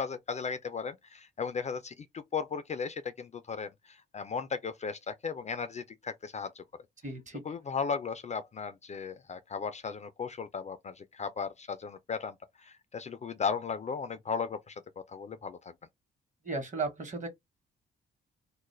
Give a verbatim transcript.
কাজে কাজে লাগাইতে পারেন এবং দেখা যাচ্ছে একটু পর, পর খেলে সেটা কিন্তু ধরেন আ মনটাকেও ফ্রেশ রাখে এবং এনার্জেটিক থাকতে সাহায্য করে। জি, তো ঠিক। খুবই ভালো লাগলো আসলে আপনার যে আ খাবার সাজানোর কৌশলটা বা আপনার যে খাবার সাজানোর প্যাটার্নটা এটা আসলে খুবই দারুণ লাগলো। অনেক ভালো লাগলো আপনার সাথে কথা বলে। ভালো থাকবেন। জি, আসলে আপনার সাথে